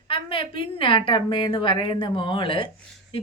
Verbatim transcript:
അമ്മേ പിന്നാട്ടമ്മേന്ന് പറയുന്ന മോള്